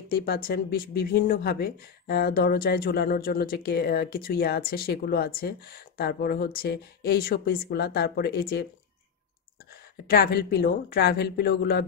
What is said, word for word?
দেখতেই পাচ্ছেন বিভিন্নভাবে দরজায় ঝোলানোর জন্য যে কিছু ইয়া আছে সেগুলো আছে। তারপরে হচ্ছে এই শোপিসগুলা, তারপরে এই যে ট্রাভেল পিলো, ট্রাভেল পিলোগুলো